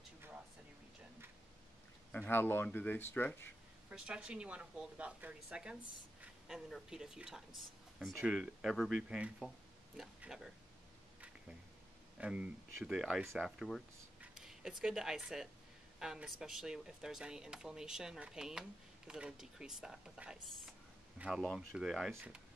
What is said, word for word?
to Ross City region. And how long do they stretch? For stretching, you want to hold about thirty seconds and then repeat a few times. And so, should it ever be painful? No, never. Okay. And should they ice afterwards? It's good to ice it, um, especially if there's any inflammation or pain, because it'll decrease that with the ice. And how long should they ice it?